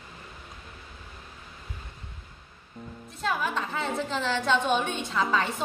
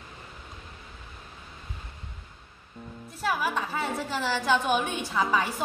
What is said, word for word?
接下来我们要打开的这个呢，叫做绿茶白送。